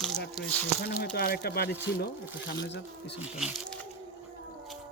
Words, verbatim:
ঘাট রয়েছে। ওখানে হয়তো আরেকটা বাড়ি ছিল, একটু সামনে যাও, পিছনটা না।